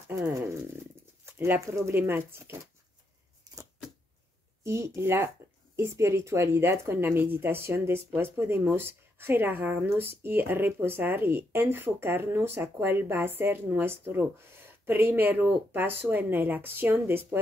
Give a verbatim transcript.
eh, la problemática y la espiritualidad con la meditación. Después podemos relajarnos y reposar y enfocarnos a cuál va a ser nuestro primer paso en la acción. Después